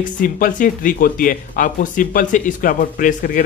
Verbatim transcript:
एक सिंपल सी ट्रिक होती है, आपको सिंपल से इसको यहाँ पर प्रेस करके